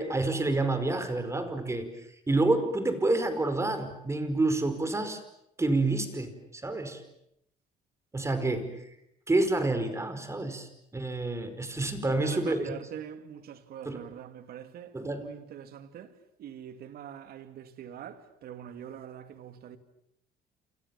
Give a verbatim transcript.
A eso se le llama viaje, ¿verdad? Porque... Y luego tú te puedes acordar de incluso cosas que viviste, ¿sabes? O sea, que, ¿qué es la realidad, ¿sabes? Eh, esto es, para mí es súper... plantearse muchas cosas, la verdad, me parece Total. muy interesante y tema a investigar, pero bueno, yo la verdad que me gustaría...